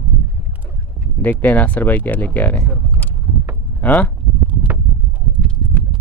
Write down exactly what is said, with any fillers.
देखते हैं नासिर भाई क्या लेके आ रहे हैं। हाँ